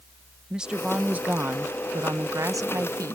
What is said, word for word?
Mister Bond was gone, but on the grass at my feet